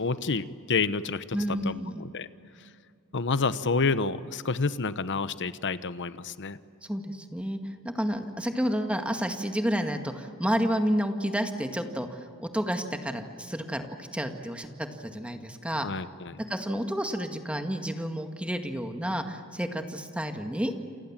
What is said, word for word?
大きい原因のうちの一うんうつだと思うん。ので、ま、まずはそういうのを少しずつなんか直していきたいと思いますね。そうですね。だから、先ほどが朝しちじぐらいになると、周りはみんな起き出して、ちょっと音がしたからするから起きちゃうっておっしゃってたじゃないですか。はいはい。だからその音がする時間に自分も起きれるような生活スタイルに